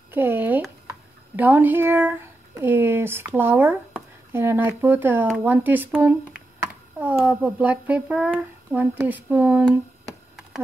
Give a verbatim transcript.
Okay, down here is flour, and then I put uh, one teaspoon of black pepper, one teaspoon